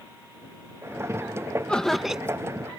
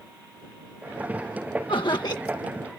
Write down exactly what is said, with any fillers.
What?